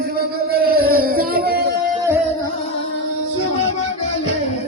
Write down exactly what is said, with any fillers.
शिवमंगले